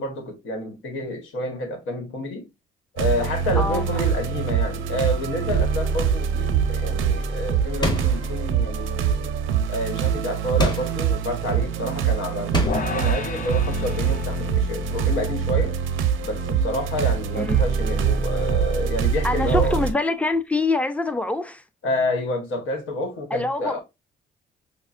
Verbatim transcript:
برضه كنت يعني متجه شوية ناحية الأفلام الكوميدي، آآ حتى الأفلام آه. الكوميدي القديمة يعني، آآ بالنسبة للأفلام برضه في يعني آآ فيلم برضه بيكون يعني آآ مش عارف أنت عارفاه والّا لأ برضه، اتفرجت عليه بصراحة كان على عادي اللي هو خمسة وأربعين يوم بتاع أحمد الفيشاوي، هو فيلم قديم شوية بس بصراحة يعني ما بازهقش منه، آآ يعني بيحكي أنا إن شُفته، هو مش ده اللي كان فيه عزت أبو عوف؟ أيوه بالضبط، عزت أبو عوف اللي هو وكانت ف